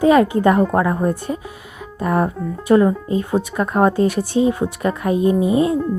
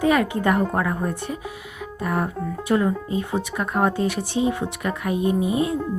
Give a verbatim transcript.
আর কি দাহ করা হয়েছে। তা চলুন এই ফুচকা খাওয়াতে এসেছি, ফুচকা খাইয়ে নিয়ে